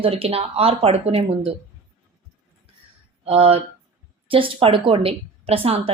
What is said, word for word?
దొరికిన ఆర్ పడుకునే ముందు జస్ట్ పడుకోండి ప్రశాంతంగా.